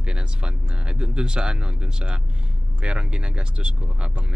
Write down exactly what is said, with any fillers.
maintenance fund na dun, dun sa ano, dun sa perang ginagastos ko habang